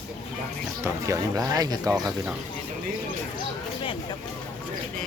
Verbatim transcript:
ตอนเกี่ยวยังร้ายคือเก่าครับพี่น้อง